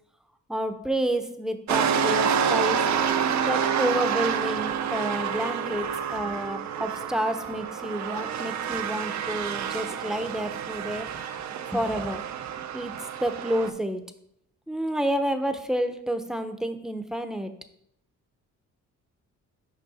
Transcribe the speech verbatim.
or praise with thoughtful skies that overwhelming uh, blankets uh, of stars makes you want makes me want to just lie there for there forever. It's the closest mm, I have ever felt to something infinite.